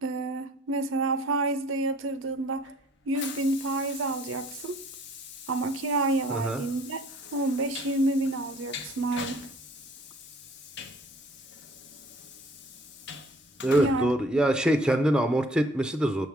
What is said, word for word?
Ee, mesela faizde yatırdığında yüz bin faiz alacaksın. Ama kiraya Aha. verdiğinde on beş yirmi bin alacaksın aylık. Evet Yani doğru. Ya şey kendini amorti etmesi de zor.